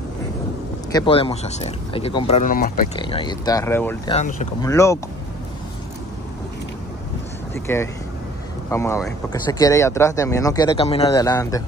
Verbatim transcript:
¿Qué podemos hacer? Hay que comprar uno más pequeño. Ahí está revolteándose como un loco. Así que vamos a ver. Porque se quiere ir atrás de mí. No quiere caminar adelante.